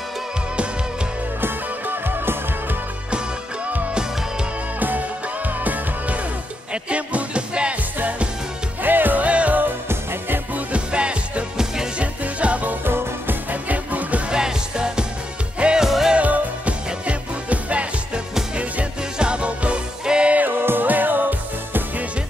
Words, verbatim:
É tempo de festa, eu, eu. É tempo de festa porque a gente já voltou. É tempo de festa, eu, eu. É tempo de festa porque a gente já voltou. Eu, eu. Porque a gente